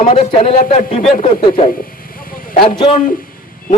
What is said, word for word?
আমাদের চ্যানেলে একটা ডিবেট করতে চাই। একজন